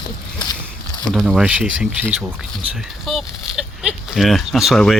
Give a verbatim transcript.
I don't know where she thinks she's walking to. Oh. Yeah, that's where we're